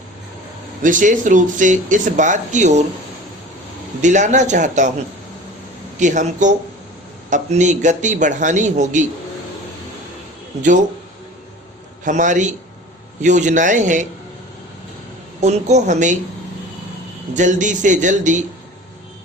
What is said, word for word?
विशेष रूप से इस बात की ओर दिलाना चाहता हूँ कि हमको अपनी गति बढ़ानी होगी। जो हमारी योजनाएं हैं उनको हमें जल्दी से जल्दी